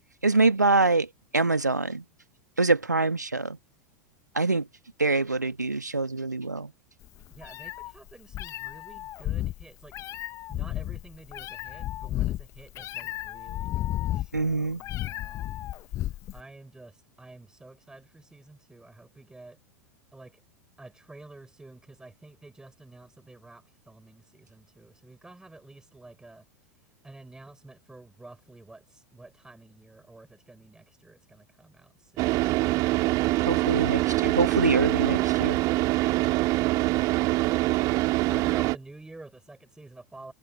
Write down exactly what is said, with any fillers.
It was made by Amazon. It was a Prime show. I think they're able to do shows really well. Yeah, they've been having some really good hits. Like, not everything they do is a hit, but when it's a hit, it's a really good show. Mm-hmm. I am just, I am so excited for season two. I hope we get, like, a trailer soon, because I think they just announced that they wrapped filming season two. So we've got to have at least, like, a an announcement for roughly what's what time of year, or if it's going to be next year, it's going to come out soon. Hopefully next year. Hopefully early next year. The new year or the second season of Fallout